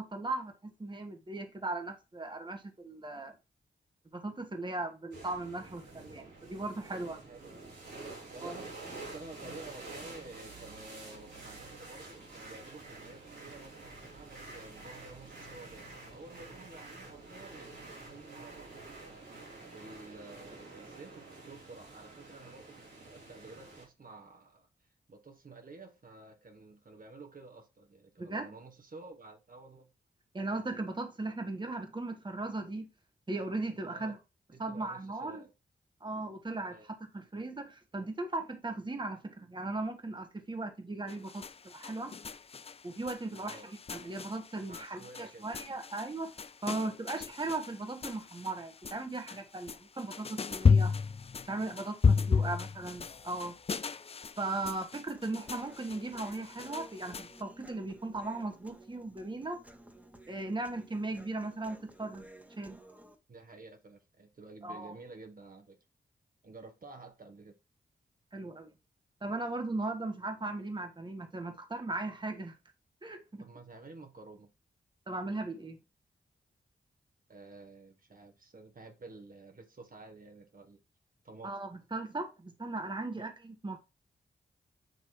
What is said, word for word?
تطلعها فتحس ان هي مديه كده على نفس قرمشه البطاطس اللي هي بالطعم الملح والخل يعني، فدي برضه حلوه. على فكرة أنا كنت قبل كده في مصنع بطاطس مقلية، فكان كانوا بيعملوا كده أصلا يعني، كانوا بجد؟ بيعملوها نص سوا وبعد اه والله. يعني قصدك البطاطس اللي احنا بنجيبها بتكون متفرزه دي، هي اوريدي بتبقى خدت اه دي صدمه بتبقى على نص النار. سوا. اه وطلعت أيوة. اتحطت في الفريزر. طب دي تنفع في التخزين على فكره، يعني انا ممكن اصل في وقت بيجي عليه بطاطس بتبقى حلوه وفي وقت بتبقى وحشه جدا، اللي هي البطاطس المتحليه شوية كده. شويه. ايوه، فما بتبقاش حلوه في البطاطس المحمره، يعني بتتعمل بيها حاجات تانية، ممكن بطاطس صينيه، بتعمل بطاطس مسلوقه مثلا. اه ففكره ان احنا ممكن نجيبها وهي حلوه، يعني في التوقيت اللي بيكون طعمها مظبوط فيه وجميله، آه، نعمل كميه كبيره مثلا وتتفرز تشيل. دي حقيقة فعلا، يعني بتبقى جب- اه جميلة جدا على فكرة، جربتها حتى قبل كده. حلو قوي. طب انا برضو النهارده مش عارفه اعمل ايه مع البانيه، ما ت- ما تختار معايا حاجه. طب ما تعملي مكرونة. طب اعملها بالايه؟ آه مش عارف، بس أنا بحب ال- الريد صوص عادي يعني، اللي هو الطماطم. اه بالصلصه. طب استنى، انا عندي اكله مصر